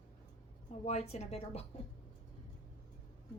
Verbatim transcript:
whites in a bigger bowl.